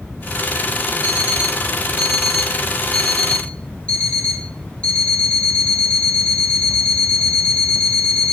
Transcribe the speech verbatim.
(no speech)